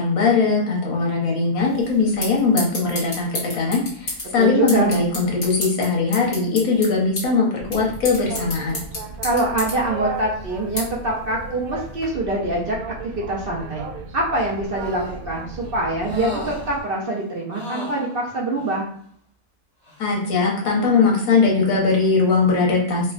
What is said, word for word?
bareng atau olahraga ringan itu bisa ya membantu meredakan ketegangan. Saling menghargai kontribusi sehari-hari itu juga bisa memperkuat kebersamaan. Kalau ada anggota tim yang tetap kaku meski sudah diajak aktivitas santai, apa yang bisa dilakukan supaya dia tetap merasa diterima tanpa dipaksa berubah? Ajak tanpa memaksa dan juga beri ruang beradaptasi.